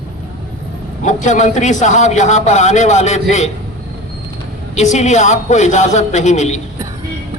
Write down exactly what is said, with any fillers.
मुख्यमंत्री साहब यहां पर आने वाले थे, इसीलिए आपको इजाजत नहीं मिली।